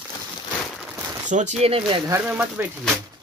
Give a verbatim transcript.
सोचिए नहीं भैया, घर में मत बैठिए।